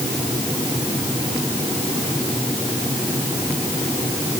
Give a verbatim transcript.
(no speech)